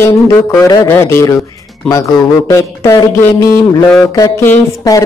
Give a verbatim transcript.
ಎಂದು ಕೊರಗದಿರು. ಮಗುವು ಪೆತ್ತರ್ಗೆ ನೀಂ ಲೋಕಕ್ಕೆ ಸ್ಪರ್ಶ